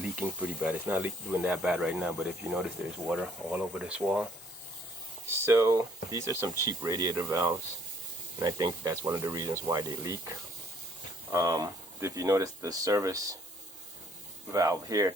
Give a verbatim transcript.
leaking pretty bad. It's not leak doing that bad right now, but if you notice, there's water all over this wall. So these are some cheap radiator valves, and I think that's one of the reasons why they leak. Um, if you notice, the service valve here